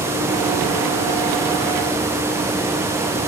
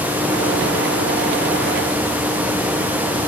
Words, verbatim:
(no speech)